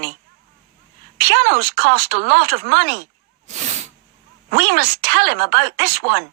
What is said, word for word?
Pianos cost a lot of money. We must tell him about this one.